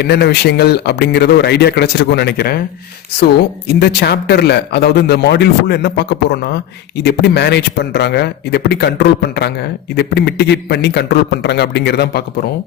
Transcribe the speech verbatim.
என்னென்ன விஷயங்கள் அப்படிங்கிறத ஒரு ஐடியா கிடைச்சிருக்கும்னு நினைக்கிறேன். ஸோ இந்த சாப்டரில், அதாவது இந்த மாடியூல் ஃபுல் என்ன பார்க்க போகிறோன்னா, இது எப்படி மேனேஜ் பண்ணுறாங்க, இது எப்படி கண்ட்ரோல் பண்ணுறாங்க, இது எப்படி மிட்டிகேட் பண்ணி கண்ட்ரோல் பண்ணுறாங்க அப்படிங்கிறதான் பார்க்க போகிறோம்.